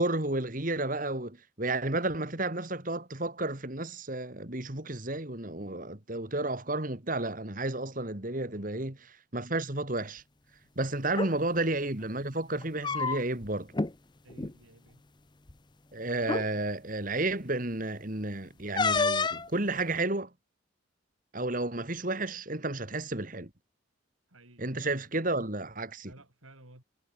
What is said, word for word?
الكره والغيره بقى و... ويعني بدل ما تتعب نفسك تقعد تفكر في الناس آه، بيشوفوك ازاي ون- وت- وتقرا افكارهم وبتاع. لا انا عايز اصلا الدنيا تبقى ايه، ما فيهاش صفات وحشه. بس انت عارف الموضوع ده ليه عيب، لما اجي افكر فيه بحس ان ليه عيب برضه. آه العيب ان ان يعني لو كل حاجه حلوه او لو ما فيش وحش انت مش هتحس بالحلو. حقيقي. انت شايف كده ولا لا عكسي؟ لا فعلا.